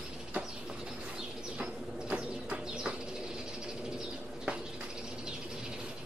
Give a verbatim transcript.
(no speech)